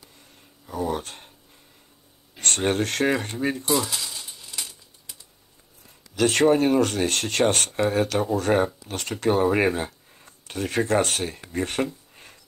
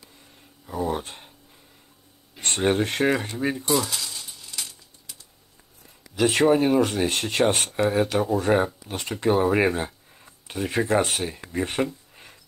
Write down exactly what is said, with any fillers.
Вот. Следующую линьку. Для чего они нужны? Сейчас это уже наступило время тарификации вишен.